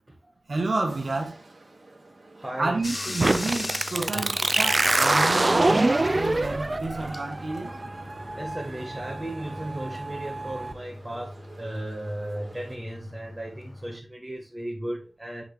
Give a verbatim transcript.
Hello, Abhiraj. Are Hi. you using social media and your advantages and disadvantages? Yes, Sarvesh, I've been using social media for my past uh, ten years, and I think social media is very good. And